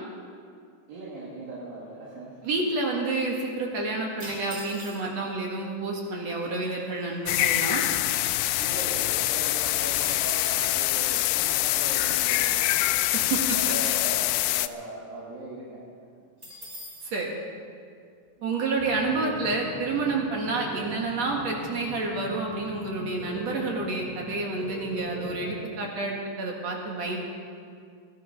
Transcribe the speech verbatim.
வீட்ல வந்து சீக்கிரம் கல்யாணம் பண்ணுங்க அப்படின்ற மாரிலாம் அவங்க எதுவும் ஃபோர்ஸ் பண்ணலையா? உறவினர்கள், நண்பர்கள்லாம்? சரி. உங்களுடைய அனுபவத்துல திருமணம் பண்ணா என்னென்னலாம் பிரச்சனைகள் வரும் அப்படின்னு உங்களுடைய நண்பர்களுடைய கதைய வந்து நீங்க அத ஒரு எடுத்துக்காட்டா எடுத்துட்டு அத பார்த்து பயந்து